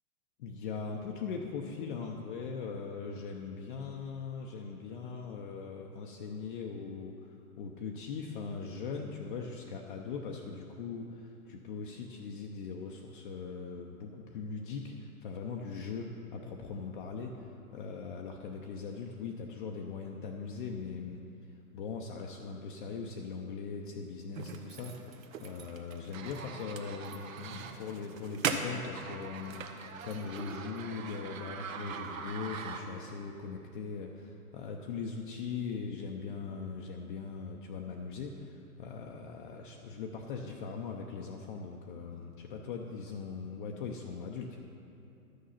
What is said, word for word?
Il y a un peu tous les profils, hein, en vrai. Euh, j'aime bien, j'aime bien euh, enseigner aux, aux petits, enfin jeunes, tu vois, jusqu'à ados, parce que du coup, tu peux aussi utiliser des ressources euh, beaucoup plus ludiques, enfin vraiment du jeu à proprement parler. Euh, alors qu'avec les adultes, oui, tu as toujours des moyens de t'amuser, mais bon, ça reste un peu sérieux, c'est de l'anglais, c'est business et tout ça. Euh, j'aime bien faire ça euh, pour les, pour les plus jeunes parce que euh, comme je joue euh, voilà, tous les jeux vidéo, enfin, je suis assez connecté euh, à tous les outils et j'aime bien, j'aime bien, tu vois, m'amuser. Euh, je, je le partage différemment avec les enfants, donc euh, je sais pas toi, ils ont, ouais, toi ils sont adultes.